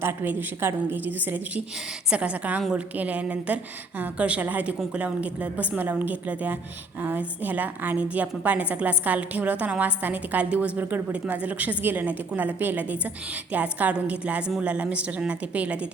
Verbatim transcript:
आठव्या दिवशी काढून घ्यायची. दुसऱ्या दिवशी सकाळ सकाळ आंघोळ केल्यानंतर कळशाला हळदी कुंकू लावून घेतलं, भस्म लावून घेतलं त्या ह्याला. आणि जी आपण पाण्याचा ग्लास काल ठेवला होता ना वाजताना, ते काल दिवसभर गडबडीत माझं लक्षच गेलं नाही ते कुणाला प्यायला द्यायचं, ते आज काढून घेतलं. आज मुलाला मिस्टरांना ते प्यायला देते.